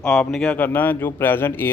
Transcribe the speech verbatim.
आपने क्या करना है, जो प्रेजेंट